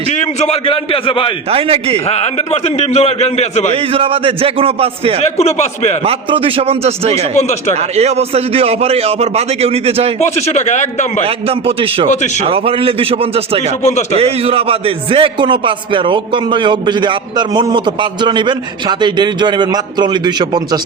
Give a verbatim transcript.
ডিম জমার গ্যারান্টি আছে ভাই। তাই নাকি? হ্যাঁ, একশো পার্সেন্ট ডিম জমার গ্যারান্টি আছে ভাই। এই জোড়া বাদে যে কোনো পাঁচ পেয়ার, যে কোনো পাঁচ পেয়ার মাত্র দুইশো পঞ্চাশ টাকা। দুইশো পঞ্চাশ টাকা। আর এই অবস্থায় যদি অফারে অফার বাদে কেউ নিতে চায় পঁচিশশো টাকা একদম ভাই, একদম পঁচিশশো। পঁচিশশো আর অফার নিলে দুইশো পঞ্চাশ টাকা। দুইশো পঞ্চাশ টাকা। এই জোড়া বাদে যে কোনো পাঁচ পেয়ার হোক কম দামি হোক বেশি, আপনার মন মতো পাঁচ জোড়া নেবেন, সাথে এই ডেনিস জোড়া নেবেন মাত্র অনলি দুইশো পঞ্চাশ।